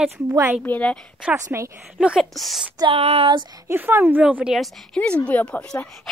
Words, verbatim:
It's way weirder. Trust me. Look at the stars. You find real videos. It is real popular.